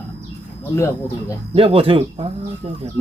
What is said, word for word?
เลือกบ่ถูกเลยเลือกบ่ถูก